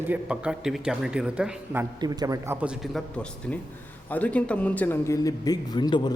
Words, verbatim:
ನನಗೆ ಪಕ್ಕ T V cabinet ಇರುತ್ತೆ. ನಾನು ಟಿ ವಿ ಕ್ಯಾಬಿನೆಟ್ ಆಪೋಸಿಟಿಂದ ತೋರಿಸ್ತೀನಿ. ಅದಕ್ಕಿಂತ ಮುಂಚೆ ನನಗೆ ಇಲ್ಲಿ ಬಿಗ್ ವಿಂಡೋ ಬರುತ್ತೆ.